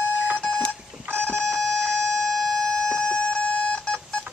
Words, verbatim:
(no speech)